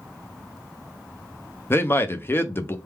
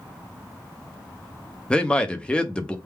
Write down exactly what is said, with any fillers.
They might have hid the